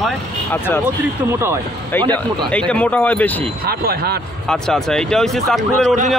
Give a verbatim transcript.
আচ্ছা অতিরিক্ত মোটা হয়, এইটা মোটা, এইটা মোটা হয় বেশি, হাট হয় হাট। আচ্ছা আচ্ছা, এটা হচ্ছে চাঁদপুরের অরিজিনাল